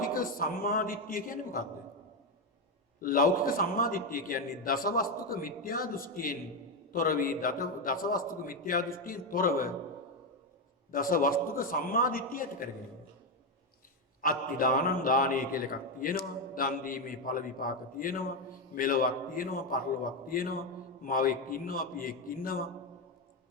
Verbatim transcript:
ලෞකික සම්මාදිට්ඨිය කියන්නේ මොකක්ද? ලෞකික සම්මාදිට්ඨිය කියන්නේ දසවස්තුක මිත්‍යා දෘෂ්ටියෙන් තොර වී දසවස්තුක මිත්‍යා දෘෂ්ටියෙන් තොරව දසවස්තුක සම්මාදිට්ඨිය ඇති කරගෙන ඉන්නවා. අත්ති දානං දානය කියලා එකක් තියෙනවා. දන් දීමේ ඵල විපාක තියෙනවා. මෙලොවක් තියෙනවා, පරලොවක් තියෙනවා. මවෙක් ඉන්නවා, පියෙක් ඉන්නවා.